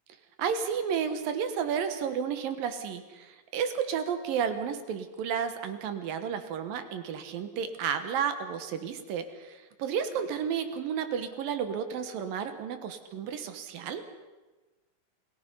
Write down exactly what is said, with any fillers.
Ay, sí, me gustaría saber sobre un ejemplo así. He escuchado que algunas películas han cambiado la forma en que la gente habla o se viste. ¿Podrías contarme cómo una película logró transformar una costumbre social?